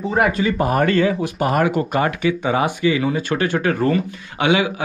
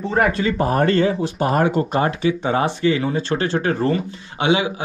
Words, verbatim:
पूरा एक्चुअली पहाड़ी है, उस पहाड़ को काट के तराश के इन्होंने छोटे छोटे रूम अलग